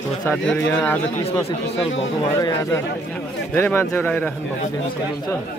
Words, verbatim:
साथीहरू यहाँ आज क्रिसमस स्पेसल भएको भएर यहाँ आज धेरै मान्छेहरू आइराख्नु भएको देख्न सक्नुहुन्छ।